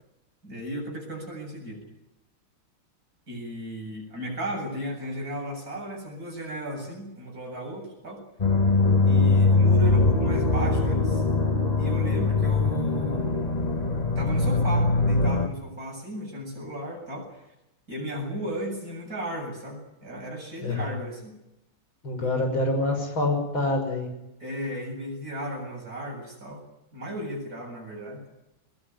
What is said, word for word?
E aí eu acabei ficando sozinho esse dia. E a minha casa tem a, tem a janela da sala, né? São duas janelas assim, uma do lado da outra e tal. E o muro era um pouco mais baixo antes. E eu lembro que eu tava no sofá, deitado no sofá assim, mexendo no celular e tal. E a minha rua antes tinha muita árvore, sabe? Era, era cheia de Aham. árvore assim. Agora deram uma asfaltada aí. É, e meio que tiraram algumas árvores e tal. A maioria tiraram, na verdade.